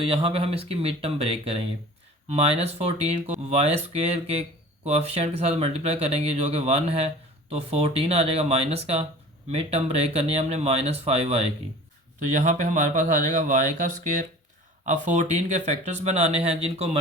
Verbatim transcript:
तो यहाँ पे हम इसकी मिड टर्म ब्रेक करेंगे। माइनस फोर्टीन को वाई स्क्वेयर के कोएफिशिएंट के साथ मल्टीप्लाई करेंगे जो कि वन है, तो फोर्टीन आ जाएगा माइनस का। मिड टर्म ब्रेक करनी है हमने माइनस फाइव वाई की, तो यहाँ पे हमारे पास आ जाएगा वाई का स्क्वेयर। अब फोर्टीन के फैक्टर्स बनाने हैं जिनको